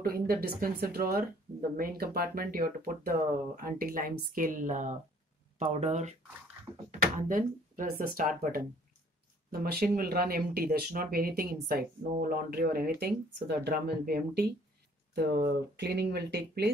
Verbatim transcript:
In the dispenser drawer, the main compartment, you have to put the anti-lime scale uh, powder and then press the start button. The machine will run empty. There should not be anything inside, no laundry or anything. So the drum will be empty. The cleaning will take place.